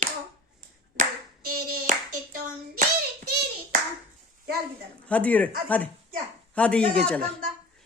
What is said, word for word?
Gel gidelim. Hadi yürü. Hadi. Hadi, gel. Hadi iyi gel geceler. Arkamda.